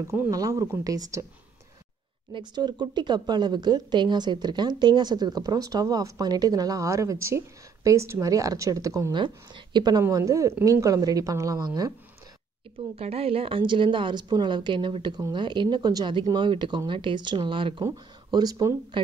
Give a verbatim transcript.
இருக்கும், நல்லாவும் இருக்கும் டேஸ்ட்டு. நெக்ஸ்ட்டு ஒரு குட்டி கப் அளவுக்கு தேங்காய் சேர்த்துருக்கேன். தேங்காய் சேர்த்ததுக்கப்புறம் ஸ்டவ் ஆஃப் பண்ணிவிட்டு இது நல்லா ஆற வச்சு பேஸ்ட் மாதிரி அரைச்சி எடுத்துக்கோங்க. இப்போ நம்ம வந்து மீன் குழம்பு ரெடி பண்ணலாம் வாங்க. இப்போ கடாயில் அஞ்சுலேருந்து ஆறு ஸ்பூன் அளவுக்கு எண்ணெய் விட்டுக்கோங்க. எண்ணெய் கொஞ்சம் அதிகமாகவே விட்டுக்கோங்க, டேஸ்ட்டு நல்லாயிருக்கும். ஒரு ஸ்பூன்